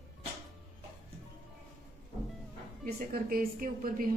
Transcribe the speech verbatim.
ऐसे करके इसके ऊपर भी